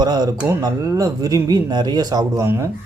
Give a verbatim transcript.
சூப்பராக இருக்கும். நல்லா விரும்பி நிறைய சாப்பிடுவாங்க.